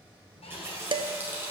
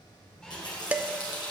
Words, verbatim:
(no speech)